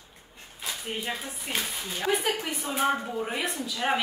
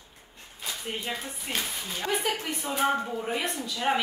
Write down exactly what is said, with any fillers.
Si dice così, sì. Queste qui sono al burro, io sinceramente